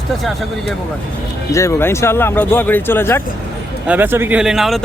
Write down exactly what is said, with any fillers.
আশা করি যাইবো, যাইবো ইনশাআল্লাহ। আমরা দোয়া করি চলে যাক, বেচা বিক্রি হলে, না হলে